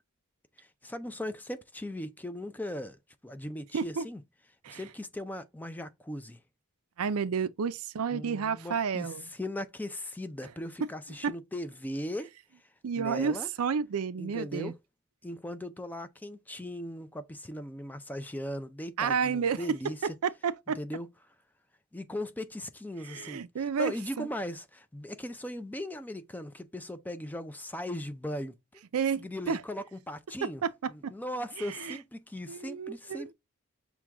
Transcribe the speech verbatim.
Sabe um sonho que eu sempre tive, que eu nunca, tipo, admiti assim? Eu sempre quis ter uma, uma jacuzzi. Ai, meu Deus, os sonhos de Uma Rafael. piscina aquecida pra eu ficar assistindo T V E olha o nela, sonho dele, meu Deus. entendeu? Enquanto eu tô lá quentinho, com a piscina me massageando, Ai, deitadinho, meu delícia, entendeu? E com os petisquinhos, assim. Não, e Deus. digo mais, é aquele sonho bem americano, que a pessoa pega e joga os sais de banho, putz, grila, e Eita, coloca um patinho. Nossa, eu sempre quis, sempre, sempre.